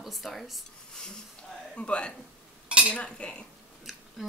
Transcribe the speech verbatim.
Stars. But you're not gay.